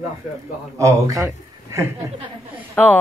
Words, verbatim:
Oh, okay. Oh.